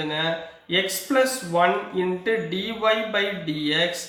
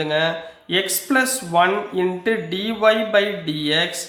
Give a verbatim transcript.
x plus one into dy by dx